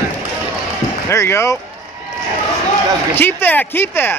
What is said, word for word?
There you go. Keep that, keep that.